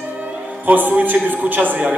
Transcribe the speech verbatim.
Ho suicid discuția